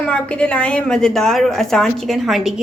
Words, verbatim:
हम आपके लिए लाए हैं मज़ेदार और आसान चिकन हांडी की